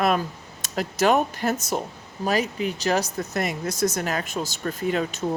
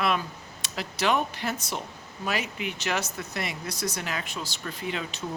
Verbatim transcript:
Um, a dull pencil might be just the thing. This is an actual Sgraffito tool.